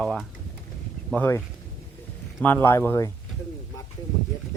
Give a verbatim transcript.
ว่าบ่เฮยมันลายบ่เฮย